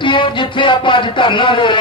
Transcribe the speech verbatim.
ਕਿ ਜਿੱਥੇ ਆਪਾਂ ਅੱਜ ਧਰਨਾ ਦੇ